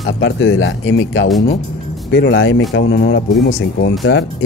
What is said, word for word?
aparte de la M K uno, pero la M K uno no la pudimos encontrar.